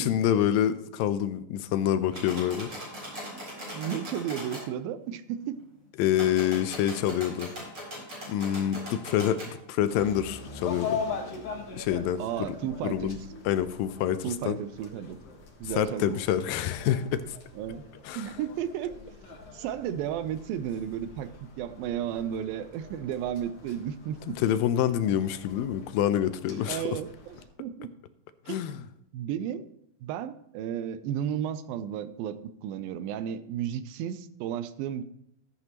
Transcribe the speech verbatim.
içinde böyle kaldım. İnsanlar bakıyor böyle. Ne çalıyordu o sırada? Ee, şey çalıyordu. Hmm, The Pre- Pretender çalıyordu. Şeyden, Aa, gru- Foo grubun. Fighters. Aynen Foo Foo Fighters'tan. Fighters, Foo Fighters. Güzel Sert de şarkı. bir şarkı. Aynen. Sen de devam etseydin hani böyle taklit yapmaya falan böyle devam etseydin. Telefondan dinliyormuş gibi değil mi? Kulağına götürüyor böyle falan. Aynen. Benim ben e, inanılmaz fazla kulaklık kullanıyorum. Yani müziksiz dolaştığım